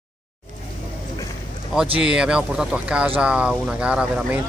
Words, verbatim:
Oggi abbiamo portato a casa una gara veramente